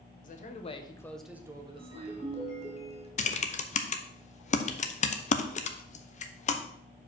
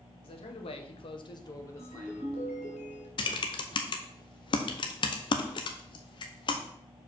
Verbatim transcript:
As I turned away, he closed his door with a slam.